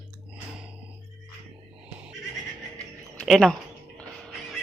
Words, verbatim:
এ নাও